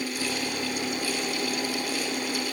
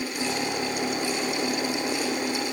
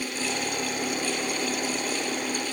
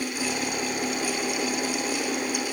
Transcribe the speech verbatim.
(no speech)